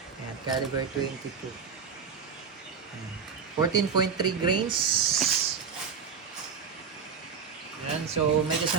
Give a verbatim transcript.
Ayan, caliber twenty-two. fourteen point three grains. Ayan, so may kasama